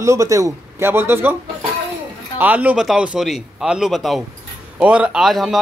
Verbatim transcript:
आलू बताऊ, क्या बोलते हो उसको? आलू बताओ, सॉरी आलू बताओ। और आज हम